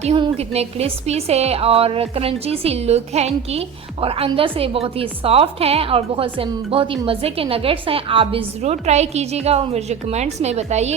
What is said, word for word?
हूँ कितने क्रिस्पी से और क्रंची सी लुक है इनकी, और अंदर से बहुत ही सॉफ्ट हैं और बहुत से बहुत ही मज़े के नगेट्स हैं। आप भी ज़रूर ट्राई कीजिएगा और मुझे कमेंट्स में बताइए।